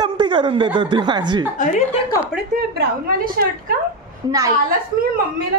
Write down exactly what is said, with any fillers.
टंपी करून देत होती माझी. अरे ते कपडे ते ब्राऊन वाले शर्ट का? नाही, कालच मी मम्मीला